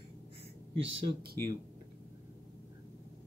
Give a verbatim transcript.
You're so cute.